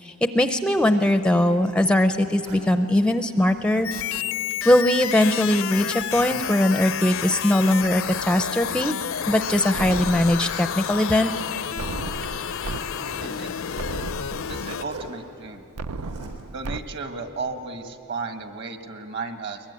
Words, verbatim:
It makes me wonder though, as our cities become even smarter, will we eventually reach a point where an earthquake is no longer a catastrophe, but just a highly managed technical event? The ultimate doom. The nature will always find a way to remind us